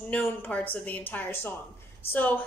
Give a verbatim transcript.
known parts of the entire song. So